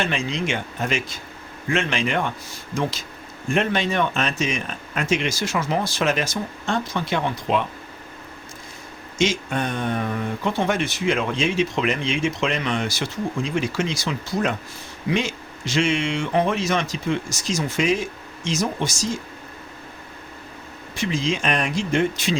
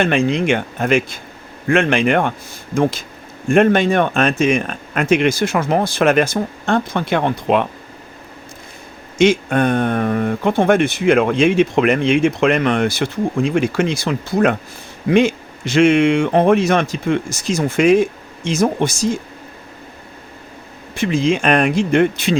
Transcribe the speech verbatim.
mining avec l'Allminer. Donc l'Allminer a intégré ce changement sur la version un point quarante-trois. Et euh, quand on va dessus, alors il y a eu des problèmes, il y a eu des problèmes euh, surtout au niveau des connexions de pool. Mais je, en relisant un petit peu ce qu'ils ont fait, ils ont aussi publié un guide de tuning.